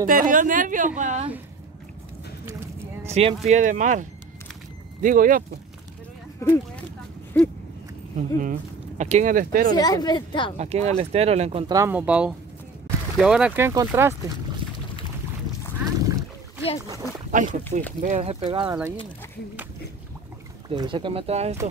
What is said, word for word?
¿Te dio nervio, pa? cien pies de mar. Digo yo, pues. Pero ya está muerta. Uh-huh. Aquí en el estero. Le aquí en el estero le encontramos, Pau. ¿Y ahora qué encontraste? Ay, que fui. Ve, dejé pegada la llena. Te dice que me traes esto.